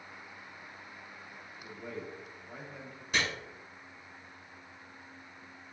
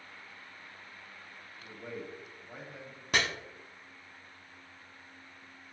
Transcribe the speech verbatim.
The way, right hand.